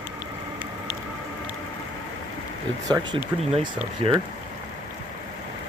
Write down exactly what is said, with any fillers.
It's actually pretty nice out here.